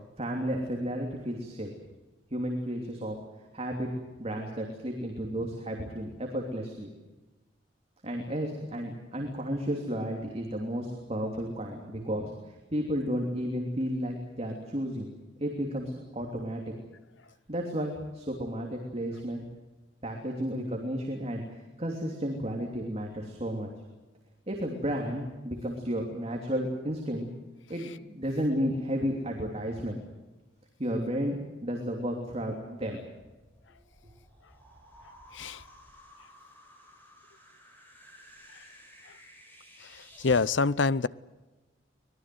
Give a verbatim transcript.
Familiarity feels safe. Human creatures of habit, brands that slip into those habits effortlessly. And yes, and unconscious loyalty is the most powerful kind because people don't even feel like they are choosing. It becomes automatic. That's why supermarket placement, packaging recognition, and consistent quality matter so much. If a brand becomes your natural instinct, it doesn't need heavy advertisement. Your brain does the work for them. Yeah, sometimes